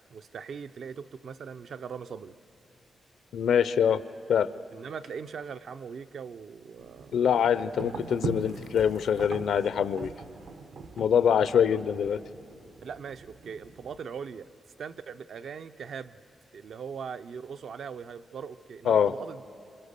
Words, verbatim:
مستحيل تلاقي توك توك مثلا مشغل رامي صبري، ماشي اه فعلا. انما تلاقيه مشغل حمو بيكا و لا عادي، انت ممكن تنزل مدينتي تلاقي مشغلين عادي حمو بيكا. الموضوع بقى عشوائي جدا دلوقتي. لا ماشي اوكي، الطبقات العليا تستمتع بالاغاني كهبد اللي هو يرقصوا عليها ويهيبروا اوكي. اه الطبقات